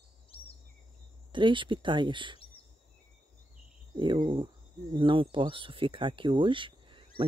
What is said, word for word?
Três pitaias. Eu não posso ficar aqui hoje, mas